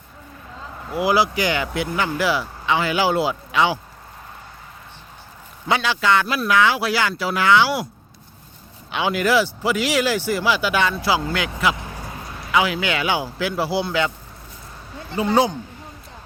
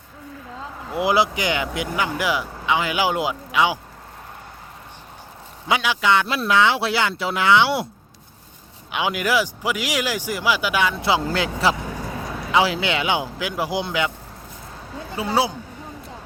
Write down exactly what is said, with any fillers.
โอ้แล้วแก่เป็นน้ำเด้อเอาให้เล่าโหลดเอามันอากาศมันหนาวขย่านเจ้าหนาวเอานี่เด้อพอดีเลยซื้อมาตะดานช่องเมกครับเอาให้แม่เราเป็นผ้าห่มแบบนุ่มๆ